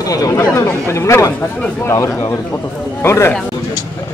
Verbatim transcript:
கொஞ்சம் கொஞ்சம் முன்னாடி வாங்க. அவருக்கு அவருக்கு போட்டோ கவுண்டர்